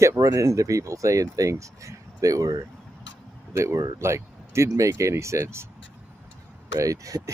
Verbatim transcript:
kept running into people saying things that were, that were like, didn't make any sense, right?